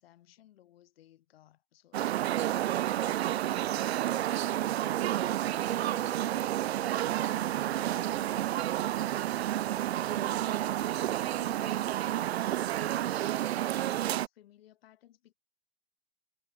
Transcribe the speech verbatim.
Assumption lowers their guard. So it can prevent conflicts and also help create harmony when judgment based attitude often replace baseline understanding. Familiar patterns